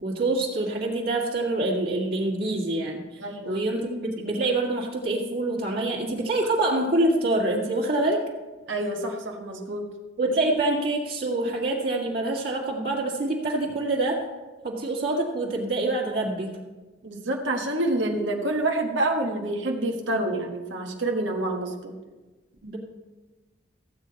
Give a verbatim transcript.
وتوست والحاجات دي، ده فطار ال- الانجليزي يعني. ايوه. ويوم تاني بت- بتلاقي برضه محطوط ايه، فول وطعميه، انت بتلاقي طبق من كل فطار، انت واخده بالك. ايوه صح صح مظبوط. وتلاقي بانكيكس وحاجات يعني ملهاش علاقه ببعض، بس انت بتاخدي كل ده تحطيه قصادك وتبداي بقى تغبي. بالظبط، عشان ال... ال- كل واحد بقى واللي بيحب يفطره يعني، فعشان كده بينوعوا مظبوط.